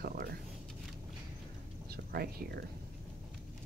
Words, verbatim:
color. So right here.